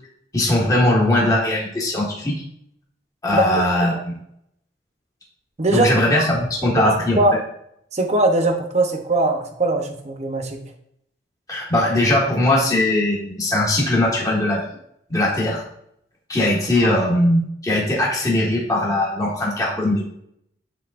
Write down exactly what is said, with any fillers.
qui sont vraiment loin de la réalité scientifique. Euh, déjà, donc j'aimerais bien savoir ce qu'on t'a appris en fait. C'est quoi, déjà pour toi, c'est quoi, c'est quoi le réchauffement climatique? Bah, déjà pour moi, c'est c'est un cycle naturel de la, de la Terre qui a été, euh, qui a été accéléré par la, l'empreinte carbone de